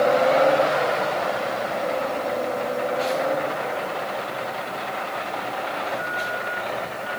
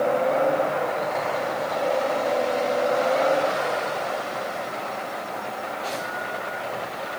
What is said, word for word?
(no speech)